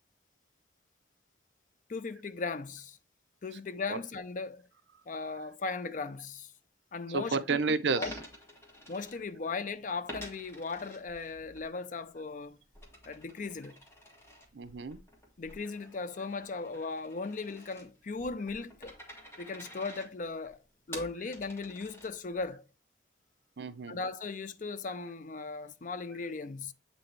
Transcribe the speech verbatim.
two hundred fifty grams, two hundred fifty What? grams and uh, five hundred grams. And So for mostly ten we liters. boil, mostly we boil it after we water uh, levels of uh, uh, decreased. Mm-hmm. Decreased it uh, so much. Uh, uh, only will can pure milk. We can store that uh, only. Then we'll use the sugar and Mm-hmm. also used to some uh, small ingredients.